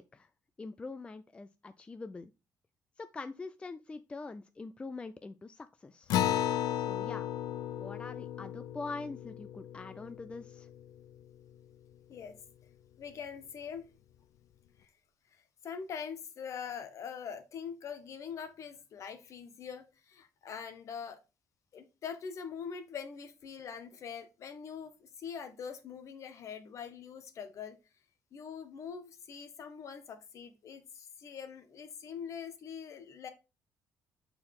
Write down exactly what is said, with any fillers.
improvement is achievable. So, consistency turns improvement into success. So, yeah, what are the other points that you could add on to this? Yes, we can say sometimes uh, uh, think uh, giving up is life easier, and uh, it, that is a moment when we feel unfair. When you see others moving ahead while you struggle, you move, see someone succeed. It's um, it's seamlessly like